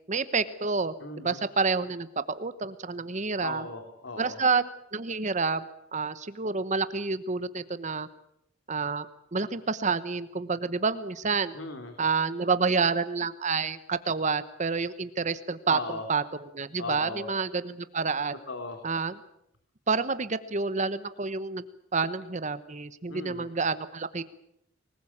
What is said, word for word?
May epekto, 'di ba, sa Mm. pareho na nagpapautang tsaka nanghihiram. Oo, Para oo. sa nanghihiram, ah, siguro malaki yung dulot nito na, ah, malaking pasanin. Kumbaga 'di ba minsan, Mm. ah, nababayaran lang ay katawan, pero yung interest Oo. nagpatong-patong na, 'di ba? May Oo. mga gano'n na paraan. Totoo. Ah, parang mabigat yun lalo na kung yung nag ah, nanghiram is hindi naman Mm. gaano kalaking